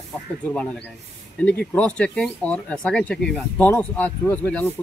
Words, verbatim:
आपका जुर्माना लगाएंगे। यानी कि क्रॉस चेकिंग और सेकंड चेकिंग दोनों आज सुबह सुबह